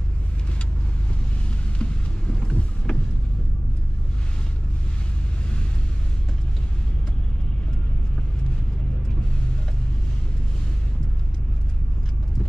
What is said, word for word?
(no speech)